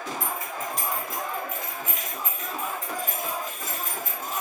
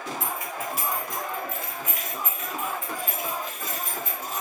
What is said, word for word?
(no speech)